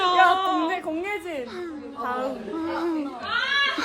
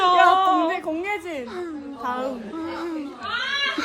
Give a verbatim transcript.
야, 공개, 공개진. 다음.